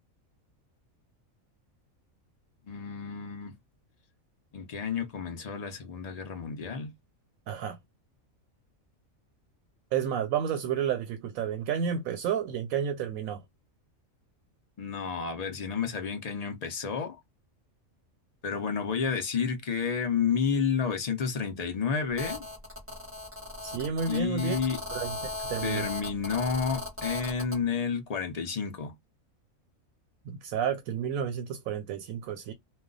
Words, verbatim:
Mm, ¿en qué año comenzó la Segunda Guerra Mundial? Ajá. Es más, vamos a subirle la dificultad. ¿En qué año empezó y en qué año terminó? No, a ver, si no me sabía en qué año empezó, pero bueno, voy a decir que mil novecientos treinta y nueve Sí, muy bien, muy bien. y Pero ¿en qué año terminó? terminó en el cuarenta y cinco. Exacto, en mil novecientos cuarenta y cinco, sí.